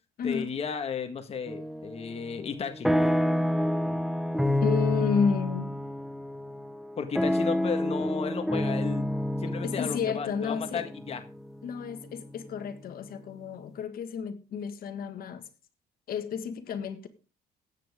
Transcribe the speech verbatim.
Te Ujú. diría, eh, no sé, eh, Itachi. Mm, Porque Itachi no, pues, no, él no juega, él es, simplemente a es lo que va, cierto, te va a no, matar sí. y ya. No, es, es, es correcto. O sea, como creo que se me, me suena más específicamente.